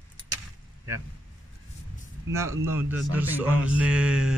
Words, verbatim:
Yeah. No, no, the, there's only